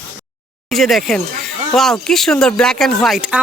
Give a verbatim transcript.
এই যে দেখেন, ওয়াও কি সুন্দর ব্ল্যাক এন্ড হোয়াইট।